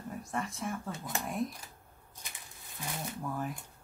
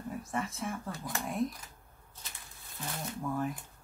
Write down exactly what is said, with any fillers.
Move that out the way. I want my